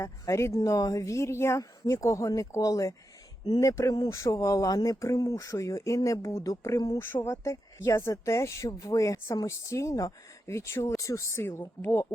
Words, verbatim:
рідновір'я, нікого ніколи не примушувала, не примушую і не буду примушувати. Я за те, щоб ви самостійно відчули цю силу, бо